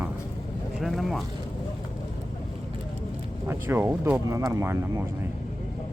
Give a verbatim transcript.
Вже нема. А чого, удобно, нормально, можна.